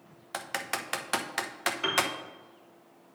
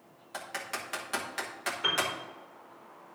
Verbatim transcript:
(no speech)